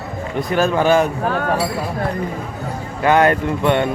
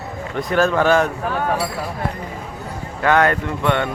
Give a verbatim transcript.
ऋषिराज महाराज काय तुम्ही पण